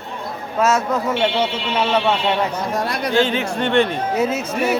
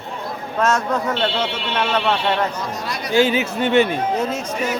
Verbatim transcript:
পাঁচ বছর যতদিন আল্লাহ বাঁচায় রাখছে। এই রিস্ক নিবেনি, এই রিস্ক নেই,